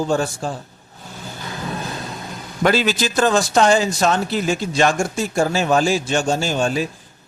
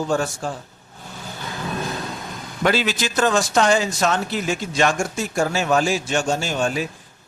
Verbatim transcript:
बरस का। बड़ी विचित्र अवस्था है इंसान की, लेकिन जागृति करने वाले, जगाने वाले